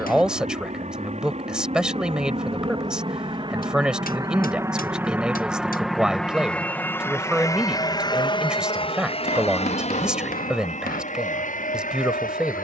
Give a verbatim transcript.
all such records in a book especially made for the purpose, and furnished with an index which enables the Kukwai player to refer immediately to any interesting fact belonging to the history of any past game. His beautiful favorite